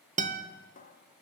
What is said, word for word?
(no speech)